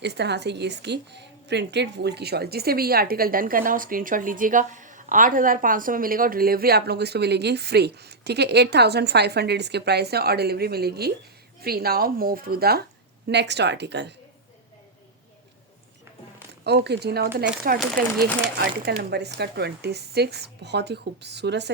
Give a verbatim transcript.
इस तरह से ये इसकी प्रिंटेड वूल की शॉल। जिसे भी ये आर्टिकल डन करना हो स्क्रीनशॉट लीजिएगा। आठ हज़ार पाँच सौ में मिलेगा और डिलीवरी आप लोगों को इस पर मिलेगी फ्री। ठीक है, एट थाउजेंड फाइव हंड्रेड इसके प्राइस है और डिलीवरी मिलेगी free. Now move to the next article. Okay ji, now the next article ये है आर्टिकल नंबर इसका ट्वेंटी सिक्स। बहुत ही खूबसूरत सा